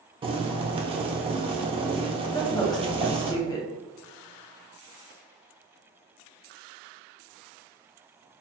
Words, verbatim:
Just look. That's stupid.